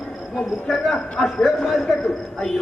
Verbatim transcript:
ముఖ్యంగా ఆ share market అయ్యో